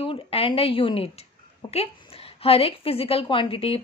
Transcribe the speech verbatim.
and a unit. Okay, हर एक physical quantity